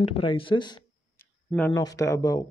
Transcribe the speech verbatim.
prices, none of the above.